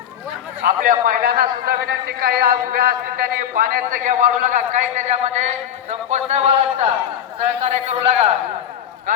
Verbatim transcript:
आपल्या महिलांना सुद्धा विनंती, काही उभ्या असतील त्यांनी पाण्याचं घ्या वाढू लागा, काही त्याच्यामध्ये संकोच न बाळगता सहकार्य करू लागा.